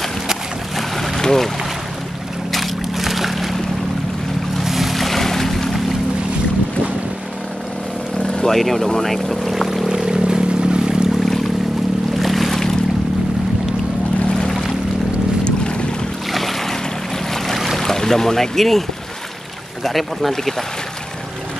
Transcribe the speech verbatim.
Oh. Tuh airnya udah mau naik tuh. Kalau udah mau naik gini agak repot nanti kita.